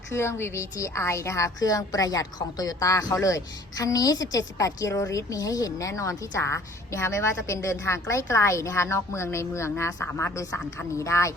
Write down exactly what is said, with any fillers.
เครื่อง วี วี ที ไอ นะคะเครื่องประหยัดของ Toyota เขาเลยคันนี้ สิบเจ็ด สิบแปด กิโลลิตรมีให้เห็นแน่นอนพี่จ๋านะคะไม่ว่าจะเป็นเดินทางใกล้ๆนะคะนอกเมืองในเมืองนะสามารถโดยสารคันนี้ได้